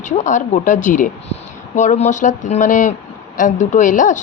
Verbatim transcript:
কিছু আর গোটা জিরে, গরম মশলা মানে এক দুটো এলাচ,